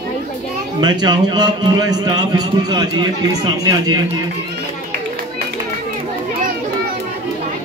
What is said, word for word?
मैं चाहूंगा पूरा स्टाफ स्कूल से आ जाइए, प्लीज सामने आ जाइए।